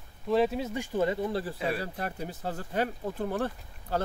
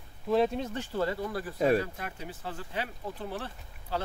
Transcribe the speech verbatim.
Tuvaletimiz dış tuvalet. Onu da göstereceğim. Evet. Tertemiz, hazır. Hem oturmalı